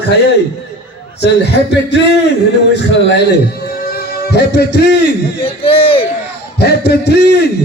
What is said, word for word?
Kayai, sen happy dream, ini wis kalau lain. Happy dream, happy dream.